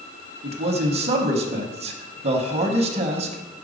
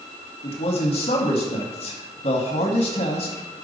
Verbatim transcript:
which was in some respects the hardest task